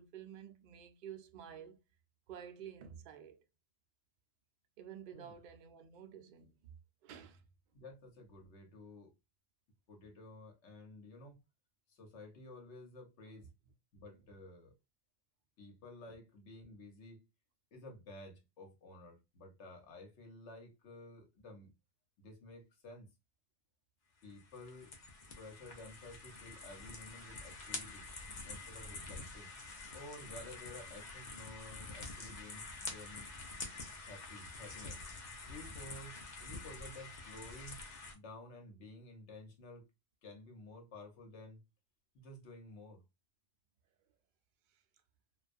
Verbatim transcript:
fulfillment make you smile quietly inside, even Hmm. without anyone noticing. That's such a good way to put it. Uh, and you know, society always uh, praise, but uh, people like being busy is a badge of honor. But uh, I feel like uh, the this makes sense. People pressure themselves to fill every moment with activity instead of reflection, or whether their actions no actually brings them happy happiness. We for we forget that slowing down and being intentional can be more powerful than just doing more.